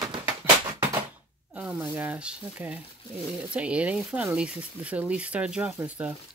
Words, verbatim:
Oh my gosh. Okay. I tell you, it ain't fun. At least, it's, at least start dropping stuff.